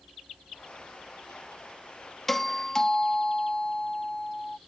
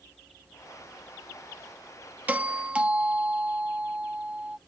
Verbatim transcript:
(no speech)